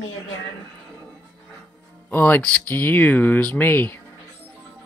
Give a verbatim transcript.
Me again. Well, excuse me.